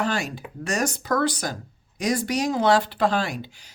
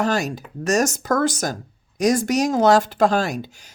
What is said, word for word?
behind. This person is being left behind.